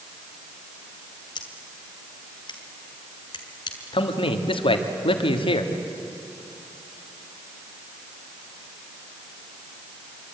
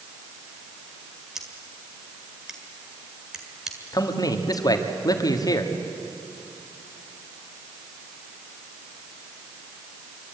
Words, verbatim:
Come with me, this way. Lippy is here.